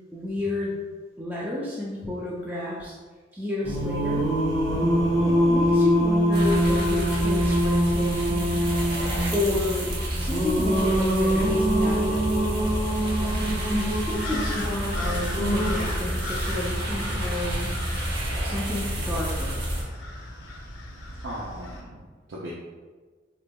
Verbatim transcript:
weird letters and photographs years later. It makes you wonder whether kids were thinking or simply living their dreams that way. I think it's more of a different situation or something darker. Oh, to be